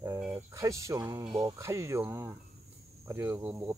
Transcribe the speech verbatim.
에, 칼슘, 뭐 칼륨, 그리고 뭐